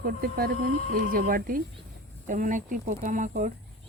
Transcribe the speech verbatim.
করতে পারবেন এই জবাটি তেমন একটি পোকামাকড়